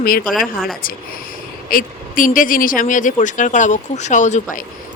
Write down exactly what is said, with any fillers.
মেয়ের গলার হার আছে। এই তিনটে জিনিস আমি আজ পরিষ্কার করাবো খুব সহজ উপায়।